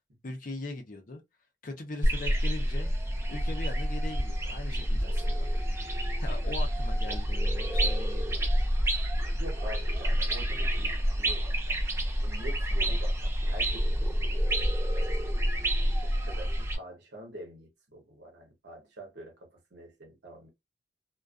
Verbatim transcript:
Ülke iyiye gidiyordu. Kötü birisi denk gelince ülke bir anda geriye gidiyor. Aynı şekilde aslında. Ha, o aklıma geldi. Padişahın da emniyet baba var. Hani padişah böyle kafasını eseni tamam